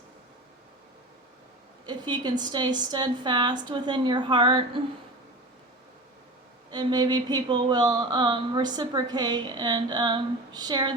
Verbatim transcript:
If you can stay steadfast within your heart, and maybe people will um, reciprocate and um, share